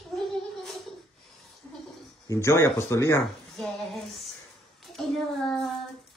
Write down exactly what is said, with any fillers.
Enjoy Apostolia? Yes. And uh,